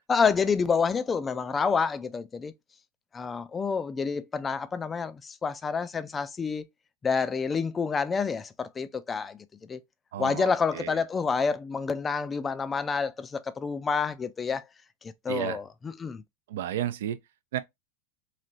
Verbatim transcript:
Heeh, jadi di bawahnya tuh memang rawa gitu. Jadi, eee, oh jadi pena apa namanya, suasana sensasi dari lingkungannya ya seperti itu, Kak, gitu. Jadi Oh, wajarlah kalau kita oke. lihat, uh, air menggenang di mana-mana, terus dekat rumah gitu ya, Iya, gitu. Mhm. kebayang sih. Nah,